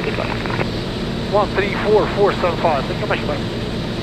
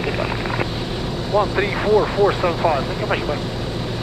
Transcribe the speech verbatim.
Goodbye. one three four four seven five, thank you much, bye.